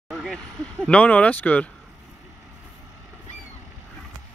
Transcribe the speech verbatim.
No, no, that's good.